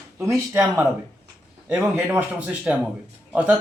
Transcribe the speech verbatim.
তুমি স্ট্যাম্প মারাবে এবং হেডমাস্টার মশাই স্ট্যাম্প হবে, অর্থাৎ